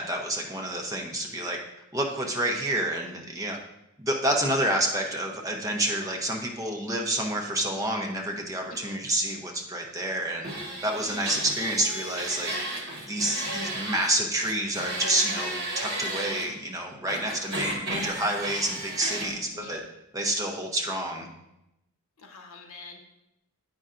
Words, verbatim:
That was, like, one of the things to be like, "Look what's right here," and, you know, th that's another aspect of adventure, like, some people live somewhere for so long and never get the opportunity to see what's right there, and that was a nice experience to realize, like, these these massive trees are just, you know, tucked away, you know, right next to ma major highways and big cities, but they still hold strong. Oh, man.